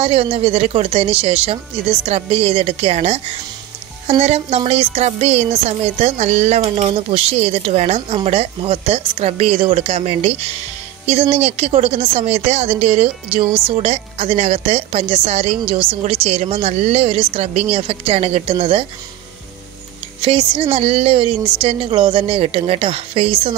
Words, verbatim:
കറി ഒന്ന് വിതറി കൊടുത്തതിന് ശേഷം ഇത് സ്ക്രബ് ചെയ്തെടുക്കുകയാണ്. അന്നേരം നമ്മൾ ഈ സ്ക്രബ് ചെയ്യുന്ന സമയത്ത് നല്ലവണ്ണം ഒന്ന് പുഷ് ചെയ്തിട്ട് വേണം നമ്മുടെ മുഖത്ത് സ്ക്രബ് ചെയ്ത് കൊടുക്കാൻ വേണ്ടി. ഇതൊന്ന് ഞെക്കി കൊടുക്കുന്ന സമയത്ത് അതിൻ്റെ ഒരു ജ്യൂസ് കൂടെ അതിനകത്ത് പഞ്ചസാരയും ജ്യൂസും കൂടി ചേരുമ്പോൾ നല്ലൊരു സ്ക്രബിങ് എഫക്റ്റാണ് കിട്ടുന്നത്. ഫേസിന് നല്ലൊരു ഇൻസ്റ്റൻറ്റ് ഗ്ലോ തന്നെ കിട്ടും കേട്ടോ. ഫേസ്